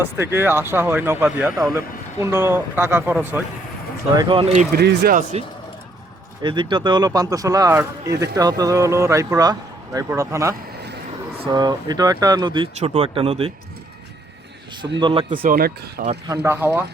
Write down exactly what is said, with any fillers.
থেকে আসা হয় নৌকা দিয়া, তাহলে পনেরো টাকা খরচ হয়। তো এখন এই ব্রিজে আছি, এই দিকটাতে হলো পান্তশালা আর এই দিকটা হতে হলো রায়পুরা, রায়পুরা থানা। সো এটাও একটা নদী, ছোট একটা নদী, সুন্দর লাগতেছে অনেক, আর ঠান্ডা হাওয়া।